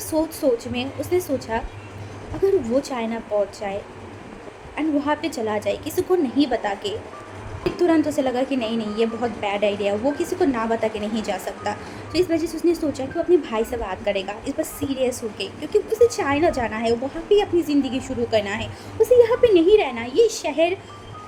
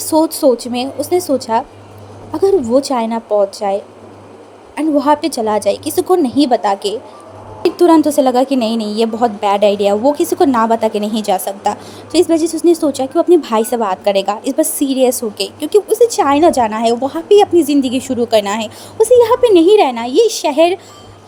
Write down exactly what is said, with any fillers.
सोच सोच में उसने सोचा अगर वो चाइना पहुंच जाए एंड वहाँ पे चला जाए किसी को नहीं बता के, तुरंत उसे लगा कि नहीं नहीं ये बहुत बैड आइडिया, वो किसी को ना बता के नहीं जा सकता। तो इस वजह से उसने सोचा कि वो अपने भाई से बात करेगा इस बार सीरियस होके, क्योंकि उसे चाइना जाना है, वहाँ पे अपनी ज़िंदगी शुरू करना है, उसे यहाँ पे नहीं रहना। ये शहर